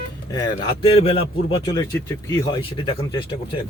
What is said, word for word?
রাতের বেলা পূর্বাঞ্চলের চিত্রে কি হয় সেটা দেখানোর চেষ্টা করছে।